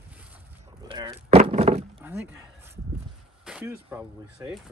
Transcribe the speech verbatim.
over there. I think two is probably safe.